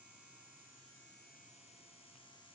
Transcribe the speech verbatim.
(no speech)